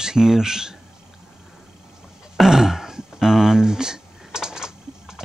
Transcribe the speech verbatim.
here and